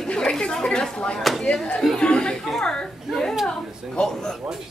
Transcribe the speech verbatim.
Just like give it to me on the car. Yeah. Hold up.